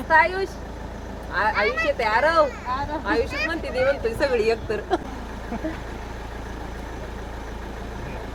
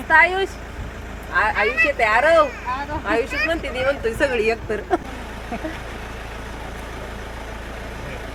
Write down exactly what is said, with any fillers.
आयुष आयुष्य ते आरव आयुष्यच म्हणते दे म्हणतोय सगळी एकतर